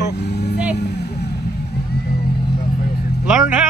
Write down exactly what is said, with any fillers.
Learn how